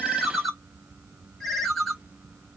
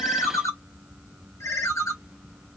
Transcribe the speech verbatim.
(no speech)